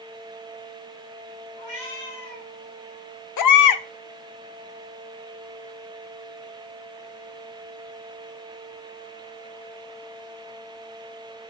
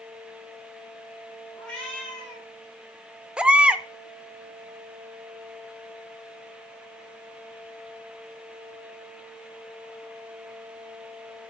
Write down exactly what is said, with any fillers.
(no speech)